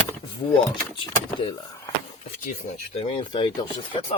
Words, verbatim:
włożyć i tyle. Wcisnąć w te miejsca i to wszystko co